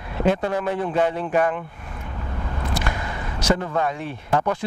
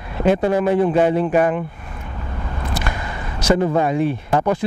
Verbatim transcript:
Ito naman yung galing kang sa Nuvali. Tapos